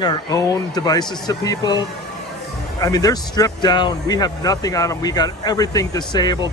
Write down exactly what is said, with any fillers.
our own devices to people. I mean, they're stripped down. We have nothing on them. We got everything disabled.